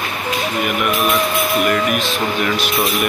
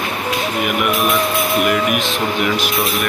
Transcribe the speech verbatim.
ये अलग अलग लेडीज और जेंट्स टॉयलेट